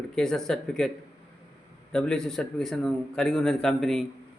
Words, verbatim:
Kesar certificate, WC certification కలిగి ఉన్నది company.